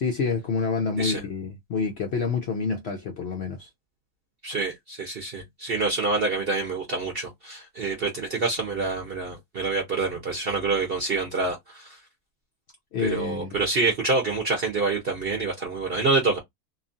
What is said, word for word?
Sí, sí, es como una banda Dicen. muy, muy, que apela mucho a mi nostalgia, por lo menos. Sí, sí, sí, sí. Sí, no, es una banda que a mí también me gusta mucho. Eh, pero este- en este caso me la, me la, me la voy a perder, me parece. Yo no creo que consiga entrada. Pero, Eh, pero sí, he escuchado que mucha gente va a ir también y va a estar muy bueno. ¿Y no te toca?